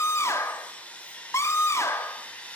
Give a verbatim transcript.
(no speech)